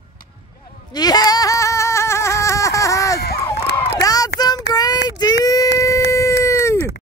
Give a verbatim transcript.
Yes! That's some great D!